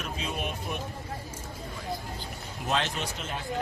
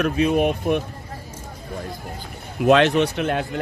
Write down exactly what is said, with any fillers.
View of uh, Wise Hostel as well.